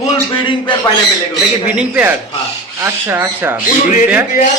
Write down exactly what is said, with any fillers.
ফুল breeding pair pineapple এগুলো। এটা কি ব্রিডিং পেয়ার? হ্যাঁ। আচ্ছা আচ্ছা, ব্রিডিং পেয়ার।